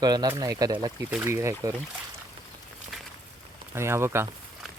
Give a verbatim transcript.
कळणार नाही एखाद्याला की ते विहीर आहे करून. आणि हा बघा